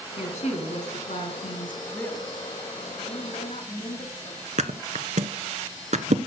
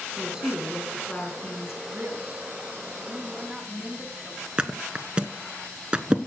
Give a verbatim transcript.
So too, we have to try things with.